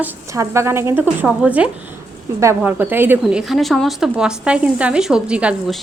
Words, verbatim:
ছাদ বাগানে কিন্তু খুব সহজে ব্যবহার করতে। এই দেখুন এখানে সমস্ত বস্তায় কিন্তু আমি সবজি গাছ বসি।